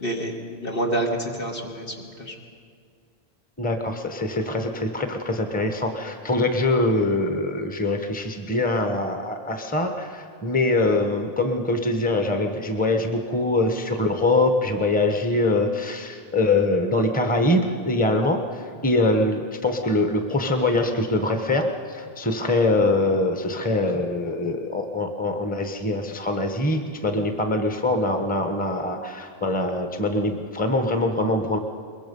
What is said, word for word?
les, les- la moins d'algues, et cetera sur les, sur les plages. D'accord, ça, c'est c'est très, c'est très, très, très intéressant. Il faudrait que je, je réfléchisse bien à, à ça. Mais euh, comme, comme je te disais, hein, j'avais, j'ai voyagé beaucoup euh, sur l'Europe, j'ai voyagé euh, euh, dans les Caraïbes également. Et euh, je pense que le, le prochain voyage que je devrais faire, ce serait, euh, ce serait euh, en, en- en Asie. Hein. Ce sera en Asie. Tu m'as donné pas mal de choix. On a, on a, on a, voilà, tu m'as donné vraiment, vraiment, vraiment, vraiment